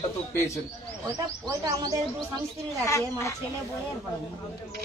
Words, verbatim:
তো পেয়েছেন ওটা ওইটা আমাদের দু স্বামী স্ত্রীর আছে, মানে ছেলে বইয়ের হয় না।